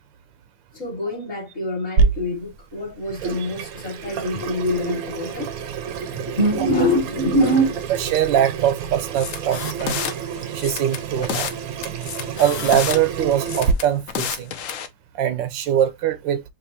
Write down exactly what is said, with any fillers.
So, going back to your Marie Curie book, what was the most surprising thing you learned about her? The sheer lack of personal confidence she seemed to have. Her laboratory was often freezing, and she worked with